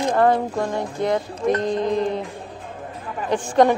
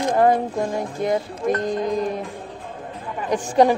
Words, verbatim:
I'm gonna get the, it's gonna